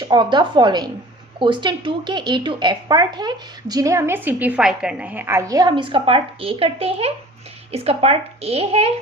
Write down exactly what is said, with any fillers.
Of the following. Question to के ए to F part है जिन्हें हमें सिंप्लीफाई करना है। आइए हम इसका पार्ट ए करते हैं। इसका पार्ट ए है